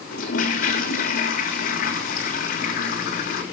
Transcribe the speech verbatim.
(no speech)